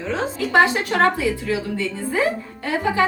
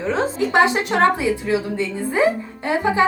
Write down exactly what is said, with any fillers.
İlk başta çorapla yatırıyordum Deniz'i. E, fakat